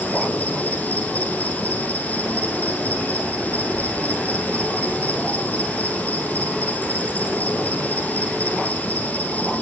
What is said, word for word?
(no speech)